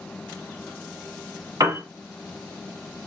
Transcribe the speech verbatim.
(no speech)